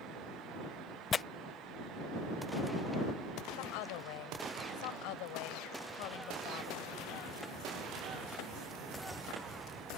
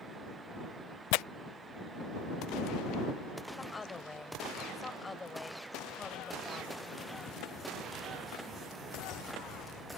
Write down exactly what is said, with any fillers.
Some other way. Some other way. Probably the